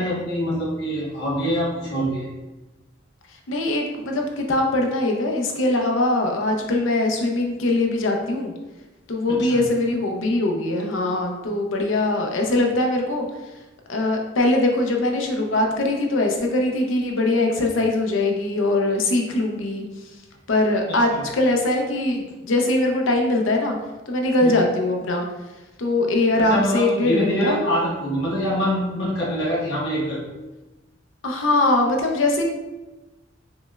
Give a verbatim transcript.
अपनी मतलब ये हॉबी है या कुछ छोड़ दिया? नहीं, एक मतलब किताब पढ़ना एक है, इसके अलावा आजकल मैं स्विमिंग के लिए भी जाती हूँ, तो वो भी अच्छा। ऐसे मेरी हॉबी ही हो गई है। हाँ, तो बढ़िया ऐसे लगता है मेरे को। अ, पहले देखो जब मैंने शुरुआत करी थी तो ऐसे करी थी कि बढ़िया एक्सरसाइज हो जाएगी और सीख लूँगी। पर अच्छा। आजकल ऐसा है कि जैसे ही मेरे को टाइम मिलता है ना, तो मैं निकल हम्म। जाती हूँ अपना। तो ए अच्छा, आराम से एक मतलब डेढ़ धीरे धीरे घंटा। आदत होगी, मतलब या मन मन करने लगा कि हाँ मैं ये करूँ। हाँ मतलब जैसे